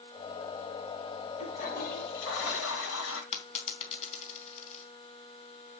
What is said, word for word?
(no speech)